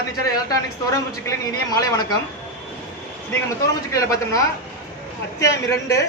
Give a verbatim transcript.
Furniture electronics தோரங்குச்சிகளின் இனிய மாலை வணக்கம். நீங்கள் நம்ம தோரங்குச்சிகளில் பார்த்தோம்னா அத்தியாயம் இரண்டு